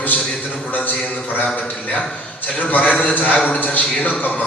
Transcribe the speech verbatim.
ശരീരത്തിന് ഗുണം ചെയ്യുമെന്ന് പറയാൻ പറ്റില്ല. ചിലർ പറയുന്നത് ചായ കുടിച്ചാൽ ക്ഷീണമൊക്കെ